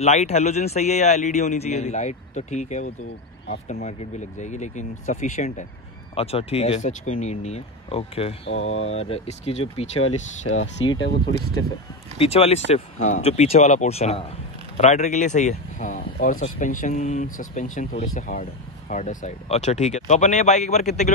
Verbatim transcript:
Light halogen सही है या एलईडी होनी चाहिए? लाइट तो ठीक है, वो तो आफ्टर मार्केट भी लग जाएगी, लेकिन सफिशिएंट है। अच्छा ठीक है, सच कोई नीड नहीं है। ओके। और इसकी जो पीछे वाली सीट है वो थोड़ी स्टिफ है। पीछे वाली स्टिफ? हाँ, जो पीछे वाला पोर्शन हाँ। है राइडर के लिए सही है। हाँ, और सस्पेंशन सस्पेंशन थोड़े से हार्ड है, हार्डर साइड। अच्छा ठीक है, तो अपन ने ये बाइक एक बार कितने